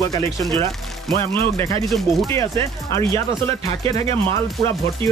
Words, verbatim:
collection জোৰা মই আপোনালোকক দেখাই দিছো বহুতেই আছে আৰু ইয়াত আসলে থাকে থাকে মাল পুৰা ভৰ্তি